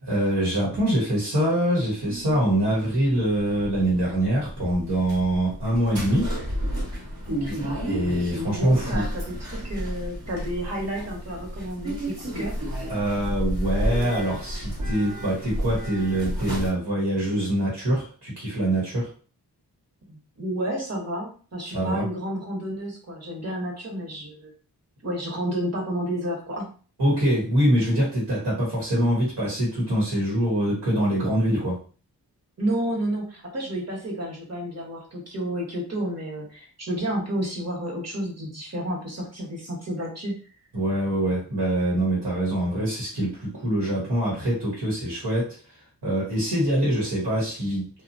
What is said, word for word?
Heu, Japon, j'ai fait ça j'ai fait ça en avril, heu, l'année dernière pendant un mois et demi D'accord. et franchement fou. T'as as des trucs, heu, tu des highlights un peu à recommander, des coups de cœur? Heu, ouais, alors si t'es bah, tu quoi? T'es le tu la voyageuse nature? Tu kiffes la nature? Ouais, ça va. Enfin, je suis Ça pas une va? grande randonneuse, quoi. J'aime bien la nature, mais je ouais, je randonne pas pendant des heures, quoi. OK, oui, mais je veux dire, tu es tu pas forcément envie de passer tout ton séjour, heu, que dans les grandes villes, quoi? Non, non, non. Après, je veux y passer quand même. Je veux quand même bien voir Tokyo et Kyoto, mais heu, je veux bien un peu aussi voir, heu, autre chose de différent, un peu sortir des sentiers battus. Ouais, ouais, ouais. Bah, non, mais t'as raison. En vrai, c'est ce qui est le plus cool au Japon. Après, Tokyo, c'est chouette. Euh, essaie d'y aller. Je sais pas si.